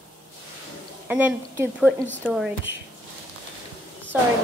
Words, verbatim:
And then do put in storage. Sorry.